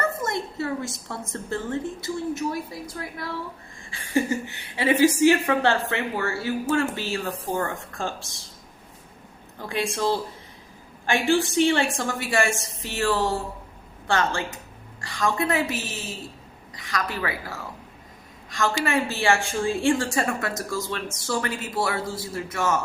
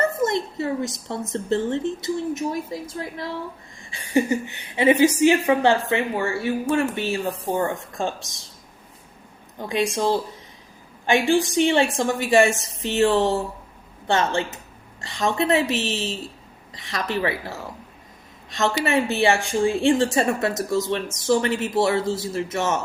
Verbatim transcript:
have like your responsibility to enjoy things right now. And if you see it from that framework, you wouldn't be in the Four of Cups. Okay, so I do see like some of you guys feel that like, how can I be happy right now? How can I be actually in the Ten of Pentacles when so many people are losing their job?